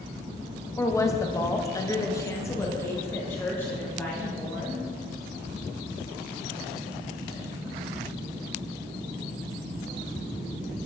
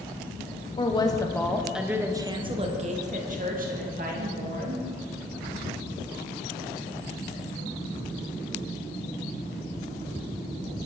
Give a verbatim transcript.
Or was the vault under the chancel of Gateshead Church an inviting warren?